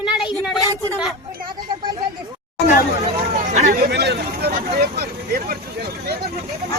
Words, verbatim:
paper